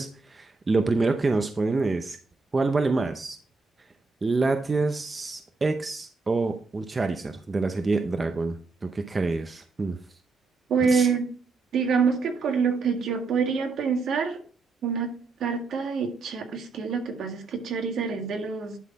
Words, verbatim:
lo primero que nos ponen es, ¿cuál vale más? ¿Latias X o un Charizard de la serie Dragon? ¿Tú qué crees? Mm. Pues digamos que por lo que yo podría pensar, una carta de Charizard, es que lo que pasa es que Charizard es de los